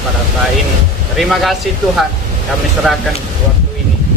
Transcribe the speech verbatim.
pada saat ini. Terima kasih Tuhan, kami serahkan waktu ini